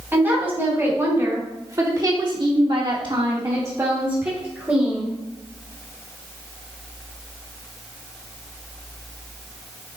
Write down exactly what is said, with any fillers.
And that was no great wonder, for the pig was eaten by that time, and its bones picked clean.